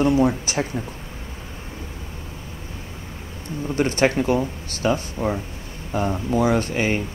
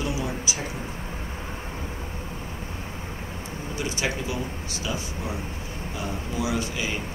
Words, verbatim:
A little more technical. A little bit of technical stuff, or uh, more of a